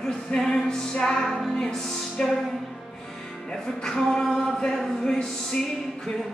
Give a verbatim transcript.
Everything inside me is stirring, every corner of every secret.